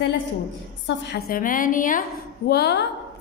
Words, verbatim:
ثلاثون. صفحة ثمانية و